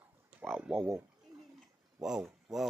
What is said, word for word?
Wow, wow, wow. Wow, wow.